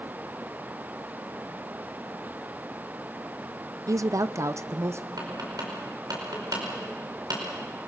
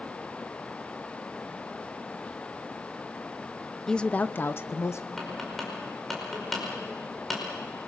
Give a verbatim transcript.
He is without doubt the most